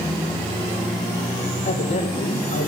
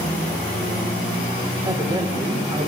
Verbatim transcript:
Evidently, I